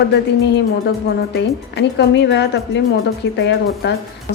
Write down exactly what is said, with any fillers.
पद्धतीने हे मोदक बनवते आणि कमी वेळात आपले मोदक हे तयार होतात।